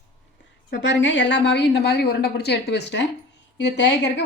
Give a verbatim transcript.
இப்போ பாருங்கள் எல்லா மாவையும் இந்த மாதிரி உருண்டை பிடிச்சி எடுத்து வச்சிட்டேன். இது தேய்க்கிறதுக்கு